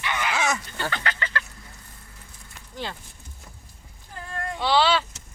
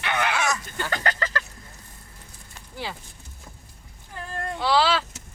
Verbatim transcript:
เนี่ยอ๋อ